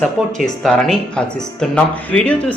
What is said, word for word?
Support చేస్తారని ఆశిస్తున్నాం. Video చూసి